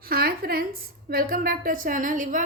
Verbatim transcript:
Hi friends, welcome back to our channel. ఇవాళ